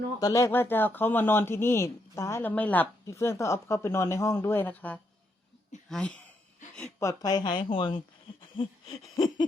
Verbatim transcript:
ตอนแรกว่าจะเขามานอนที่นี่ตายแล้วไม่หลับพี่เฟื่องต้องเอาเขาไปนอนในห้องด้วยนะคะหายปลอดภัยหายห่วง